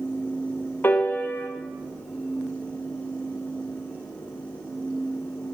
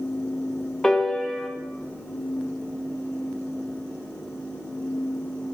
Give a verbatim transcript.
(no speech)